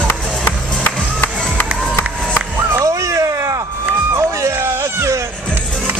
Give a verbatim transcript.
Oh yeah! Oh yeah, that's it.